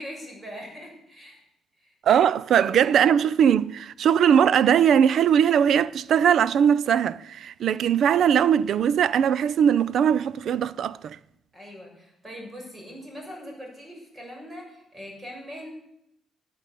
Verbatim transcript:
ماشي بقى. اه فبجد انا بشوف ان شغل المرأة ده يعني حلو ليها لو هي بتشتغل عشان نفسها، لكن فعلا لو متجوزة انا بحس ان المجتمع بيحط فيها ضغط اكتر. ايوه. طيب بصي، انتي مثلا ذكرتيلي في كلامنا آه، كام مهنة